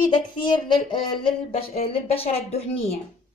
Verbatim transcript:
مفيدة كثير للبش... للبشرة الدهنية.